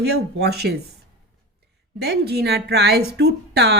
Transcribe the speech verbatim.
here washes. Then Gina tries to tie